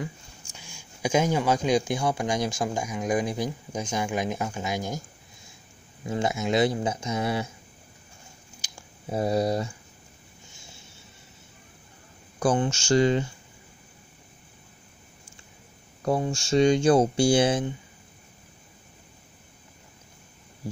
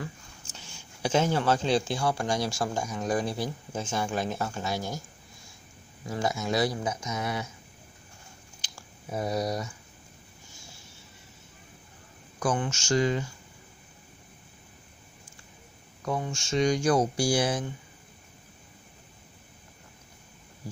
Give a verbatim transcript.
cái nhóm ở cái tí hop là nhóm xong đại hàng lớn đi vĩnh tại sao lại nữa cái này nhảy nhóm đại hàng lớn nhóm đại tha ờ, công sư công sư 右边